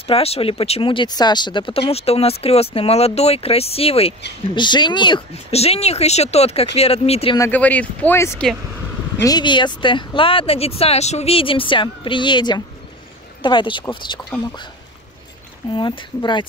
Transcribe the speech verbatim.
Спрашивали, почему дядь Саша. Да потому что у нас крестный молодой, красивый. Жених. Жених еще тот, как Вера Дмитриевна говорит, в поиске невесты. Ладно, дядь Саша, увидимся. Приедем. Давай, дочь, кофточку помогу. Вот, брать.